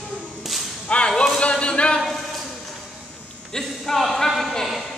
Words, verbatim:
All right, what we're gonna do now, this is called copycat.